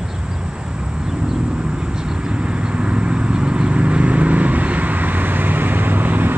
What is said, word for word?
(no speech)